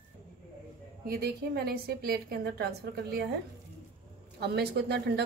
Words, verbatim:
ये देखिए मैंने इसे प्लेट के अंदर ट्रांसफर कर लिया है। अब मैं इसको इतना ठंडा